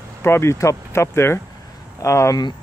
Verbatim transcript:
probably top top there. Um,